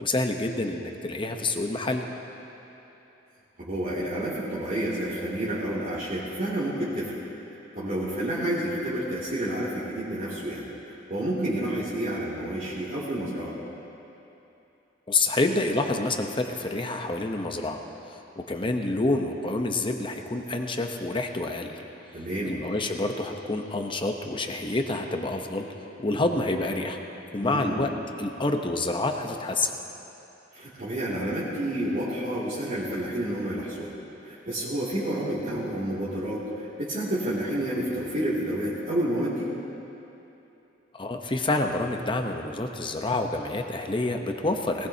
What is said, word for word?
وسهل جدا إنك تلاقيها في السوق المحلي. طب هو العلف الطبيعية زي الخميرة أو الأعشاب فعلا ممكن تفرق؟ طب لو الفلاح عايز يختبر تأثير العلف الجديد بنفسه يعني هو ممكن يلاحظ إيه على المواشي أو في المزرعة؟ بص هيبدأ يلاحظ مثلا فرق في الريحة حوالين المزرعة، وكمان لون وقوام الزبل هيكون أنشف وريحته أقل. تمام. المواشي برضه هتكون أنشط وشهيتها هتبقى أفضل، والهضم هيبقى أريح، ومع مم. الوقت الأرض والزراعات هتتحسن. طب هي العلامات دي واضحة وسهل الفلاحين إن هم يلاحظوها، بس هو في برامج دعم أو مبادرات بتساعد الفلاحين يعني في توفير الأدوات أو المواد دي؟ اه في فعلا برامج دعم من وزارة الزراعة وجمعيات أهلية بتوفر